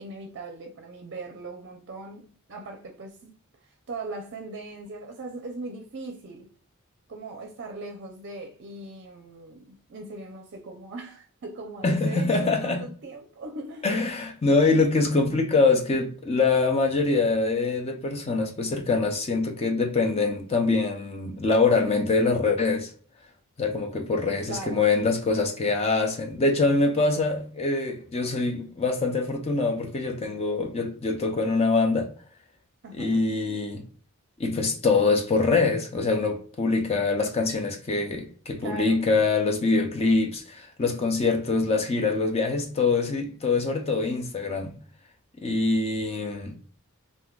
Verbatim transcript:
inevitable para mí verlo un montón. Aparte, pues todas las tendencias, o sea, es, es muy difícil como estar lejos de y mm, en serio no sé cómo, cómo hacer tanto tiempo. No, y lo que es complicado es que la mayoría de, de personas pues cercanas siento que dependen también laboralmente de las redes. O sea, como que por redes es que Claro, mueven las cosas que hacen. De hecho, a mí me pasa, eh, yo soy bastante afortunado porque yo tengo, yo, yo toco en una banda ajá, y, y pues todo es por redes. O sea, uno publica las canciones que, que claro, publica, los videoclips, los conciertos, las giras, los viajes, todo es, todo es sobre todo Instagram. Y,